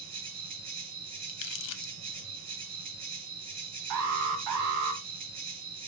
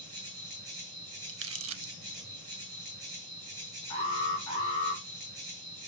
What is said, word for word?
(no speech)